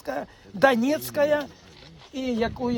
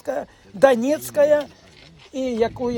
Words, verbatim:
Донецкая, и яку